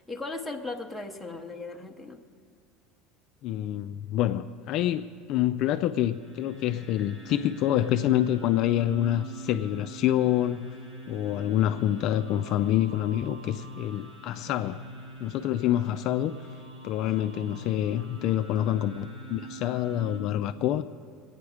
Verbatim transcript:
¿Y cuál es el plato tradicional de allá de Argentina? Y bueno, hay un plato que creo que es el típico, especialmente cuando hay alguna celebración o alguna juntada con familia y con amigos, que es el asado. Nosotros decimos asado, probablemente, no sé, ustedes lo conozcan como una asada o barbacoa.